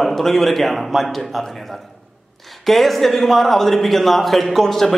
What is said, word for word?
തുടങ്ങിയവരൊക്കെയാണ് മറ്റ് അഭിനേതാക്കൾ. K S Ravikumar അവതരിപ്പിക്കുന്ന ഹെഡ് കോൺസ്റ്റബിൾ